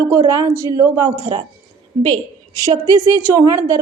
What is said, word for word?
તાલુકો રાહ જિલ્લો વાવ થરાદ. બે શક્તિસિંહ ચૌહાણ